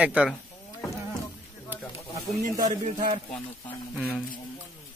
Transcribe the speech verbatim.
Hector. Aku minta rebuild har.